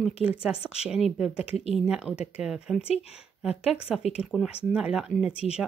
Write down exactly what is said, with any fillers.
ما كيلتصقش يعني بداك الاناء وداك فهمتي هكاك صافي كنكونوا حصلنا على النتيجه